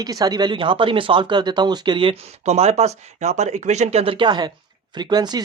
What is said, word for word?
की सारी वैल्यू यहाँ पर ही मैं सॉल्व कर देता हूँ उसके लिए। तो हमारे पास यहाँ पर इक्वेशन के अंदर क्या है, फ्रीक्वेंसी